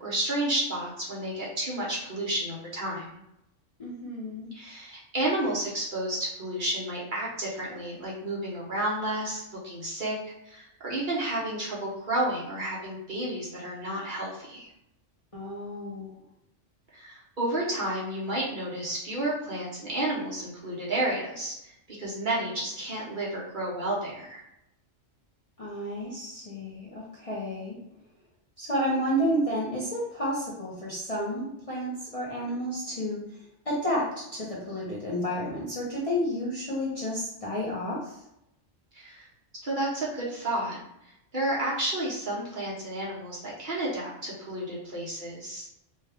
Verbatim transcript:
or strange spots when they get too much pollution over time. Animals exposed to pollution might act differently, like moving around less, looking sick, or even having trouble growing or having babies that are not healthy. Over time, you might notice fewer plants and animals in polluted areas because many just can't live or grow well there. I see. Okay. So I'm wondering then, is it possible for some plants or animals to adapt to the polluted environments, or do they usually just die off? So that's a good thought. There are actually some plants and animals that can adapt to polluted places.